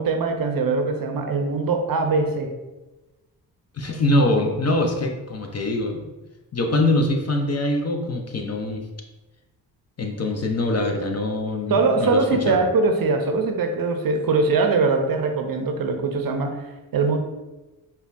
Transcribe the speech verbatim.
tema de Canserbero que se llama El Mundo A B C. No, no, es que como te digo, yo cuando no soy fan de algo, como que no, entonces no, la verdad no, Solo, no lo he solo si te da escuchado. curiosidad, solo si te da curiosi- curiosidad, de verdad te recomiendo que lo escuches. Se llama El Mundo.